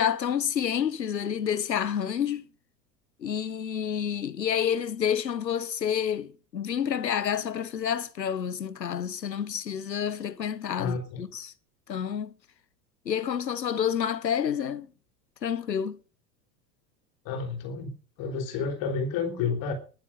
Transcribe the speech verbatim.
já estão cientes ali desse arranjo. E, e aí eles deixam você vir para B H só para fazer as provas, no caso. Você não precisa frequentar as Ah, tá. aulas. Então, e aí como são só duas matérias, é tranquilo. Ah, então para você vai ficar bem tranquilo, tá?